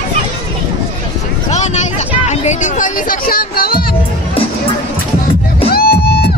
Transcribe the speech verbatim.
Oh, nice. I'm waiting for you, Saksham. Come on.